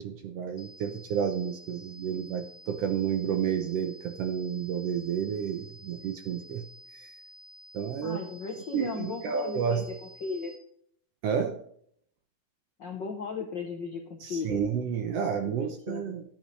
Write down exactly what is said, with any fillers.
a gente vai e tenta tirar as músicas. E ele vai tocando no embromês dele, cantando no embromês dele, no ritmo dele. Então é. Ah, divertido, é um bom hobby para dividir com o filho. Hã? É um bom hobby para dividir com o filho. Sim, ah, a música.